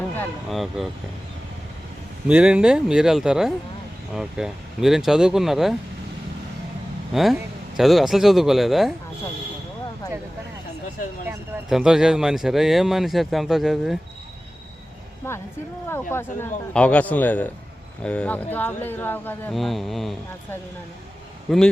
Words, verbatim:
Okay okay మీరేండి మీరు వెళ్తారా? Okay మీరేం చదువుకున్నారా? చదువు అసలు చదువుకోలేదా? టెన్త్ చదివి మానేశారా? ఏం మానేశారు టెన్త్ చదివి? అవకాశం లేదు. ఇప్పుడు